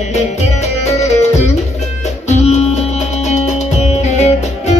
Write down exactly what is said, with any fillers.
(no speech)